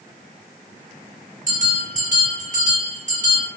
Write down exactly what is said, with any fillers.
(no speech)